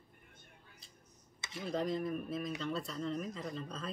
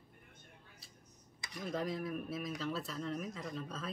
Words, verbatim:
Yun, dami namin, namin tangkad sa ano namin, harap ng bahay.